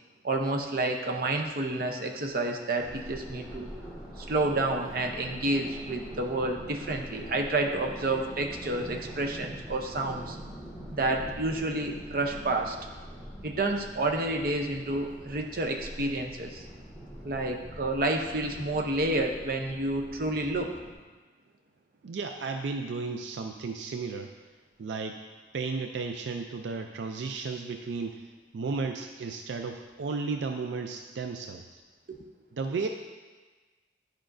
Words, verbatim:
almost like a mindfulness exercise that teaches me to slow down and engage with the world differently. I try to observe textures, expressions, or sounds that usually rush past. It turns ordinary days into richer experiences. Like uh, life feels more layered when you truly look. Yeah, I've been doing something similar, like paying attention to the transitions between moments instead of only the moments themselves. The way